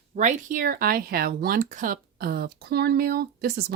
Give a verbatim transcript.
Right here, I have one cup of cornmeal. This is